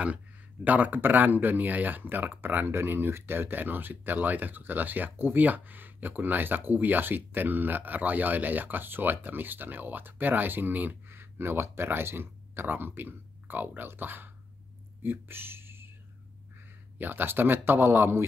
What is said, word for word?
Dark Brandonia ja Dark Brandonin yhteyteen on sitten laitettu tällaisia kuvia. Ja kun näitä kuvia sitten rajailee ja katsoo, että mistä ne ovat peräisin, niin ne ovat peräisin Trumpin kaudelta. Yps. Ja tästä me tavallaan muistamme.